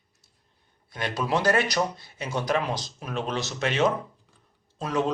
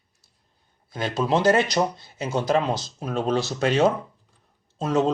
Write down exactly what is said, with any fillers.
En el pulmón derecho encontramos un lóbulo superior, un lóbulo